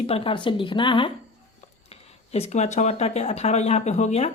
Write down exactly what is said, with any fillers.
प्रकार से लिखना है। इसके बाद छः बट्टा के अठारह यहाँ पे हो गया।